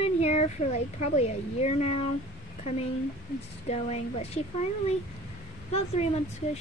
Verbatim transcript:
Been here for like probably a year now, coming and going, but she finally, about three months ago,